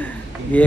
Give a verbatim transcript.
ये